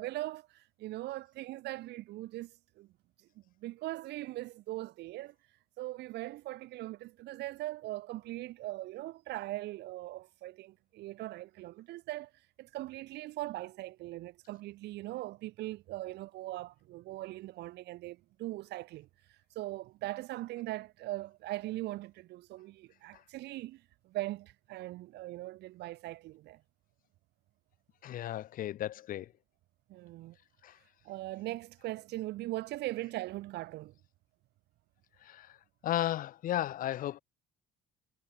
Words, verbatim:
Well of you know things that we do just because we miss those days. So we went forty kilometers because there's a, uh complete uh, you know trial uh, of I think eight or nine kilometers, that it's completely for bicycle, and it's completely, you know people uh, you know go up, go early in the morning, and they do cycling. So that is something that uh, I really wanted to do, so we actually went and uh, you know did bicycling there. Yeah, okay, that's great. Hmm. Uh, next question would be, what's your favorite childhood cartoon? Uh, yeah, I hope